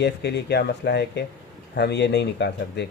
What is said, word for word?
F के लिए क्या मसला है कि हम ये नहीं निकाल सकते।